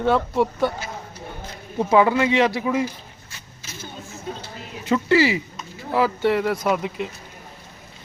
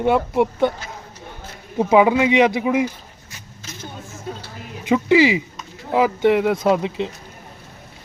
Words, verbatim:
ਇਹਦਾ ਪੁੱਤ ਤੂੰ ਪੜ੍ਹਨ ਗਈ ਅੱਜ ਕੁੜੀ ਛੁੱਟੀ ਆ ਤੇਰੇ ਸਦਕੇ